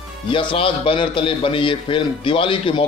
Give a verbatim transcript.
Yashraj banner तले बनी ये फिल्म दिवाली के मौके